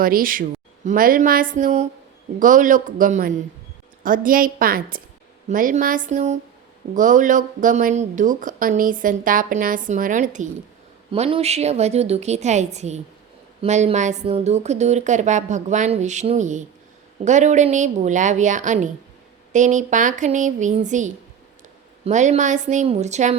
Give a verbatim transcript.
કરીશું. મલમાસનું ગૌલોકગમન. અધ્યાય પાંચ. મલમાસનું ગૌલોકગમન. દુઃખ અને સંતાપના સ્મરણથી મનુષ્ય વધુ દુઃખી થાય છે. મલમાસનું દુઃખ દૂર કરવા ભગવાન વિષ્ણુએ ગરુડને બોલાવ્યા અને તેની પાંખને વીંઝી મલમાસને મૂર્છા